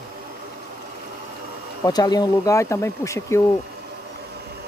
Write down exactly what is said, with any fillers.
Bote ali no lugar e também puxa aqui o,